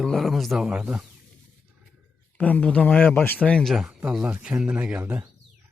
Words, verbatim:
Dallarımız da vardı. Ben budamaya başlayınca dallar kendine geldi.